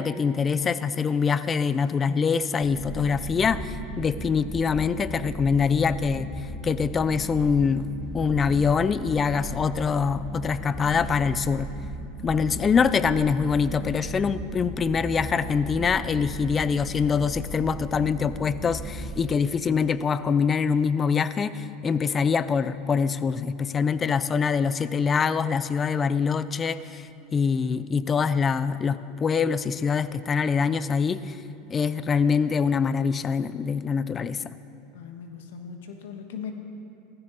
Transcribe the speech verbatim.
que te interesa es hacer un viaje de naturaleza y fotografía, definitivamente te recomendaría que, que te tomes un, un avión y hagas otro, otra escapada para el sur. Bueno, el, el norte también es muy bonito, pero yo en un, en un primer viaje a Argentina elegiría, digo, siendo dos extremos totalmente opuestos y que difícilmente puedas combinar en un mismo viaje, empezaría por, por el sur, especialmente la zona de los Siete Lagos, la ciudad de Bariloche y, y todos los pueblos y ciudades que están aledaños ahí. Es realmente una maravilla de, de la naturaleza.